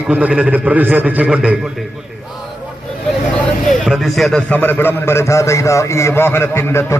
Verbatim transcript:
ക്കുന്നതിനെതിരെ പ്രതിഷേധിച്ചുകൊണ്ട് പ്രതിഷേധ സമര വിളംബര ജാഥ ഈ വാഹനത്തിന്റെ